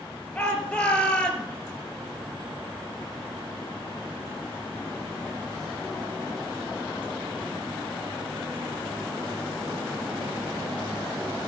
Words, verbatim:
(no speech)